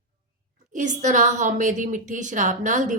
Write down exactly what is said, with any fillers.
ਇਸ ਤਰ੍ਹਾਂ ਹਾਂ ਮੇਰੀ ਮਿੱਠੀ ਸ਼ਰਾਬ ਨਾਲ